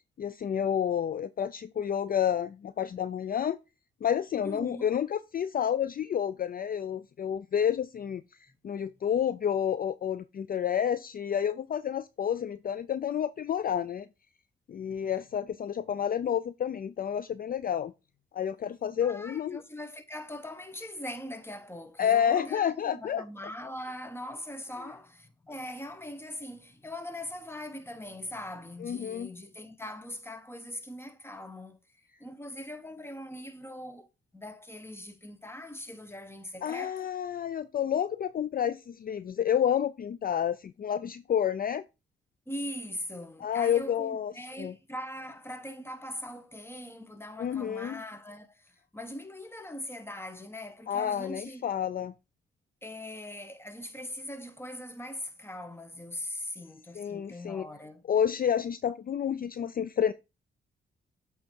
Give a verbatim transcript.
E assim, eu, eu pratico yoga na parte da manhã, mas assim, eu, não, eu Uhum. nunca fiz aula de yoga, né? Eu, eu vejo assim no YouTube ou, ou, ou no Pinterest, e aí eu vou fazendo as poses, imitando e tentando aprimorar, né? E essa questão da Japamala é novo pra mim, então eu achei bem legal. Aí eu quero fazer uma. Então você vai ficar totalmente zen daqui a pouco. Yoga, mala, nossa, é só. É, realmente, assim, eu ando nessa vibe também, sabe? De, Uhum, de tentar buscar coisas que me acalmam. Inclusive, eu comprei um livro daqueles de pintar, estilo Jardim Secreto. ah, eu tô louca pra comprar esses livros. Eu amo pintar, assim, com lápis de cor, né? Isso. Ah, Aí eu eu gosto. comprei para para tentar passar o tempo, dar uma Uhum. acalmada, uma diminuída na ansiedade, né? Porque a Ah, nem gente fala. é, a gente precisa de coisas mais calmas, eu sinto, assim, Sim, tem sim. hora. Hoje a gente tá tudo num ritmo assim